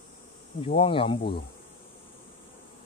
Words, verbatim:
여왕이 안 보여.